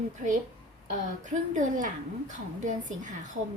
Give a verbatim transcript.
ทริปครึ่งเดือนหลังของเดือนสิงหาคม